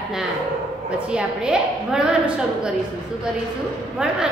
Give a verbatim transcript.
ના પછી આપણે ભણવાનું શરૂ કરીશું. શું કરીશું? ભણવાનું.